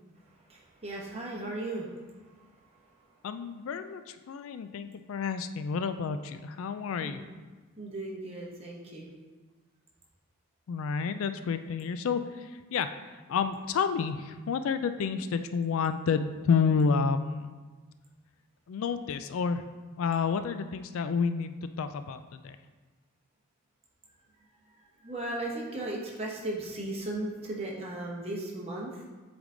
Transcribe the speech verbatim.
Yes, hi, how are you? I'm very much fine. Thank you for asking. What about you? How are you? I'm doing good, thank you. Right, that's great to hear. So, yeah, um, tell me, what are the things that you wanted to um notice, or uh, what are the things that we need to talk about today? Well, I think uh, it's festive season today, uh, this month.